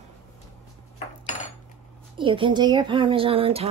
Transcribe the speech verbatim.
You can do your Parmesan on top.